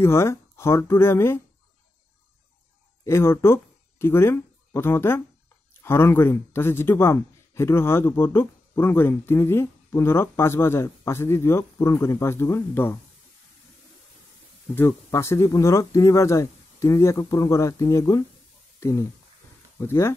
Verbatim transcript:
কি হয় হৰটোৰে আমি এই হৰটোক কি কৰিম প্ৰথমতে হৰণ কৰিম তাৰপিছত যেটো পাম হেতুৰ হয় উপৰটোক পূৰণ কৰিম তিনি দি পোন্ধৰক পাঁচ বাৰ যায় পাঁচ দি দুইক পূৰণ কৰিম পাঁচ দুগুণ দহ যোগ পাঁচ দি পোন্ধৰক তিনি বাৰ যায় তিনি দি একক পূৰণ কৰা তিনি এক গুণ তিনি গতিকে